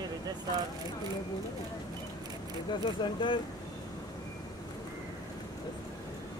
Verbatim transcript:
Ritesh sir Ritesh sir centre